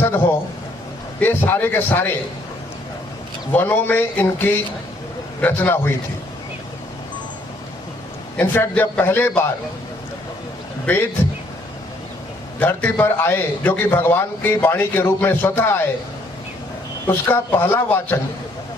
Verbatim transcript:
मकसद हो, ये सारे के सारे वनों में इनकी रचना हुई थी। इनफैक्ट जब पहले बार वेद धरती पर आए, जो कि भगवान की वाणी के रूप में स्वतः आए, उसका पहला वाचन